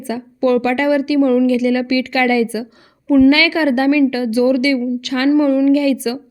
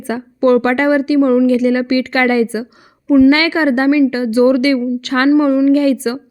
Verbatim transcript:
पोळपाटावरती मळून घेतलेलं पीठ काढायचं. पुन्हा एक अर्धा मिनटं जोर देऊन छान मळून घ्यायचं.